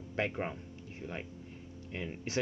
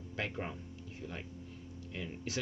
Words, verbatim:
background, if you like, and